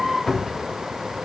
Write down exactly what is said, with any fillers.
(no speech)